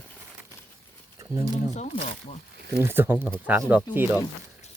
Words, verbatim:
ถุงนึงพี่น้องสองดอกบ่ถุงสองดอกสามดอกสี่ดอก